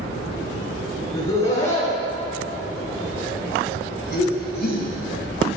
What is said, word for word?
(no speech)